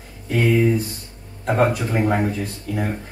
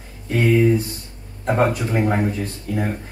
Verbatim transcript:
is about juggling languages. You know,